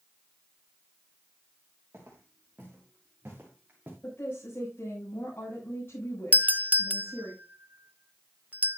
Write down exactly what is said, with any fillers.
But this is a thing more ardently to be wished than Siri.